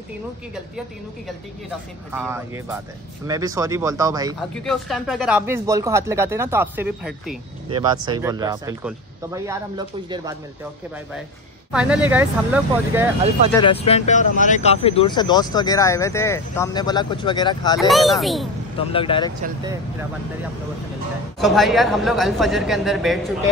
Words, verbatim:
तीनों की गलती है, तीनों की गलती की वजह से फटी। हाँ ये बात है, तो मैं भी सॉरी बोलता हूँ भाई, क्योंकि उस टाइम पे अगर आप भी इस बॉल को हाथ लगाते ना तो आपसे भी फटती। ये बात सही बोल रहे हैं आप, बिल्कुल। तो भाई यार हम लोग कुछ देर बाद मिलते हैं, okay bye bye. Finally guys हम लोग पहुंच गए अल फजर रेस्टोरेंट पे, और हमारे काफी दूर से दोस्त वगैरह आए हुए थे, तो हमने बोला कुछ वगैरह खा ले है ना, तो हम लोग डायरेक्ट चलते हैं, फिर अब अंदर ही हम लोगों से मिलते हैं। तो भाई यार हम लोग अल फजर के अंदर बैठ चुके हैं।